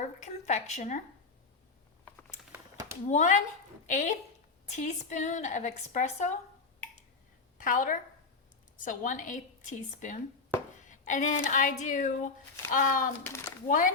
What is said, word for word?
confectioner, one eighth teaspoon of espresso powder, so one eighth teaspoon, and then I do um, one